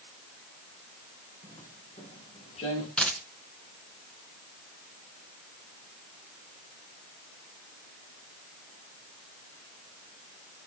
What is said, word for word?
Jamie.